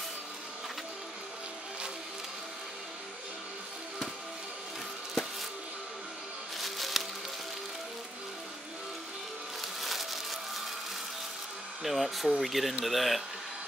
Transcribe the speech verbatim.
You know what, before we get into that,